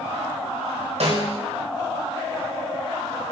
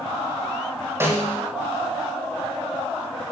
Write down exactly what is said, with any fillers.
(no speech)